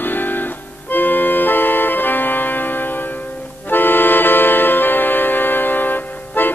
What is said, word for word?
(no speech)